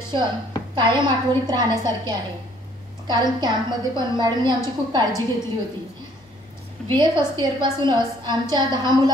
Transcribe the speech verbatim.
क्षण कायम आठवणीत राहण्यासारखे आहे, कारण कॅम्पमध्ये पण मॅडमनी आमची खूप काळजी घेतली होती. बी ए फर्स्ट इयरपासूनच आमच्या दहा मुला